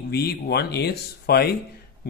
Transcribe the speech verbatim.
V one is five